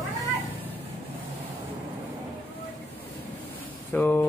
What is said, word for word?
So